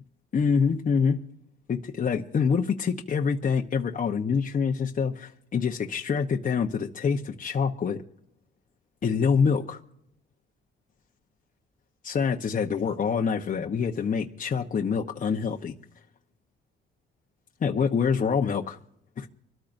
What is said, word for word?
Mm-hmm, mm-hmm. It, like, and what if we take everything, every all the nutrients and stuff, and just extract it down to the taste of chocolate and no milk? Scientists had to work all night for that. We had to make chocolate milk unhealthy. Hey, where, where's raw milk?